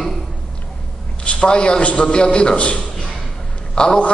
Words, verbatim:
σπάει η αριστοτή αντίδραση. Άλλο